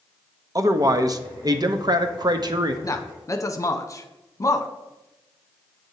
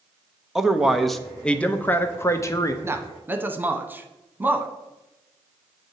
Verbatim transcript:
otherwise a democratic criteria. Now, let us march. March!